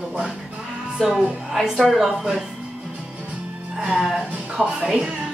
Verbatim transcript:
work. So I started off with uh, coffee.